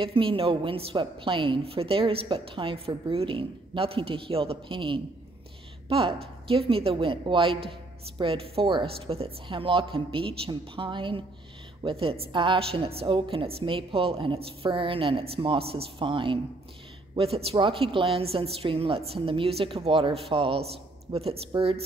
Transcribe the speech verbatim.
Give me no windswept plain, for there is but time for brooding, nothing to heal the pain. But give me the widespread forest with its hemlock and beech and pine, with its ash and its oak and its maple and its fern and its mosses fine, with its rocky glens and streamlets and the music of waterfalls, with its birds